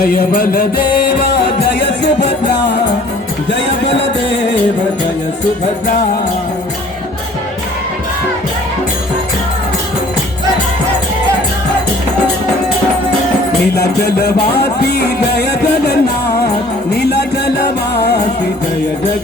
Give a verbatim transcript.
Jai Baldev Jai Subhadra Jai Baldev Jai Subhadra नीलाचलवासी Jai Jagannath नीलाचलवासी Jai Jagannath.